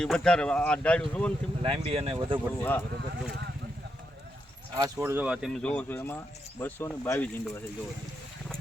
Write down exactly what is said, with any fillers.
વધારે આ ડાળ્યું જુઓ ને તમે લાંબી અને વધુ પડતી બરોબર જુઓ આ છોડ જોવા તમે જોવો છો એમાં બસો ને બાવીસ ઈંડવા છે જોવો